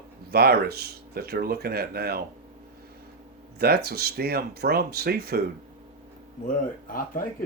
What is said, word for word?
virus that they're looking at now, that's a stem from seafood. Well, I think